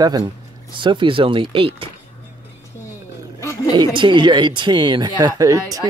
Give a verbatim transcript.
Seven. Sophie's only eight. eighteen. You're eighteen. Yeah, eighteen. I, I